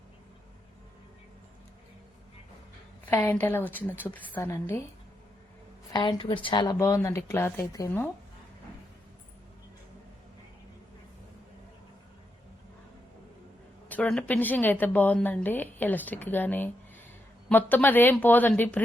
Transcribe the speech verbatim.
Pant ఎలా వచ్చిందో చూపిస్తానండి. ప్యాంట్ కూడా చాలా బాగుందండి క్లాత్ అయితేను. చూడండి ఫినిషింగ్ అయితే బాగుందండి. ఎలాస్టిక్ కానీ మొత్తం అదేం పోదండి.